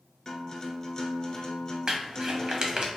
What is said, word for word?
(no speech)